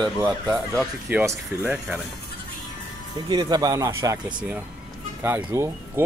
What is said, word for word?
Boa tarde. Olha que quiosque filé, cara. Quem queria trabalhar numa chácara assim, ó. Caju, coco.